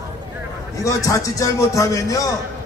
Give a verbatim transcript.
이거 자칫 잘못하면요